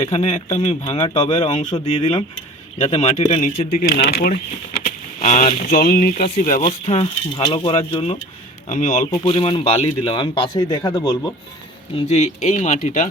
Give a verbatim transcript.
এখানে একটা আমি ভাঙা টবের অংশ দিয়ে দিলাম যাতে মাটিটা নিচের দিকে না পড়ে। আর জল নিকাশি ব্যবস্থা ভালো করার জন্য আমি অল্প পরিমাণ বালি দিলাম। আমি পাশেই দেখাতে বলবো যে এই মাটিটা